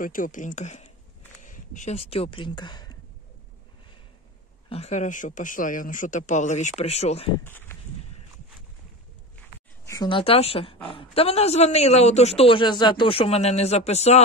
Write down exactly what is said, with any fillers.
Тепленько. Сейчас тепленько. А, хорошо, пошла я. Ну, что-то Павлович пришел. Що, Наташа? А. Та вона дзвонила, ото ж теж за те, що мене не записала.